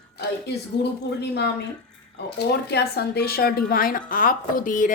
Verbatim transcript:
इस गुरु पूर्णिमा में और क्या संदेश डिवाइन आपको दे रहे